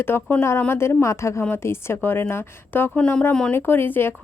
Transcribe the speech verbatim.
তখন আর আমাদের মাথা ঘামাতে ইচ্ছা করে না। তখন আমরা মনে করি যে এখন